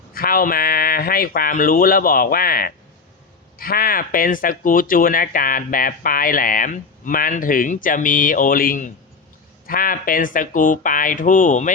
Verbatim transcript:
เข้ามาให้ความรู้แล้วบอกว่าถ้าเป็นสกรูจูนอากาศแบบปลายแหลมมันถึงจะมีโอลิงถ้าเป็นสกรูปลายทู่ไม่